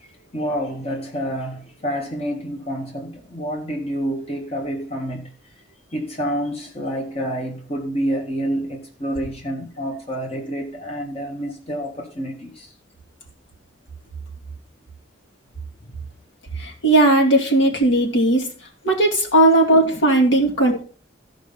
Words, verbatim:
Wow, that's a fascinating concept. What did you take away from it? It sounds like uh, it could be a real exploration of uh, regret and uh, missed opportunities. Yeah, definitely it is. But it's all about finding con-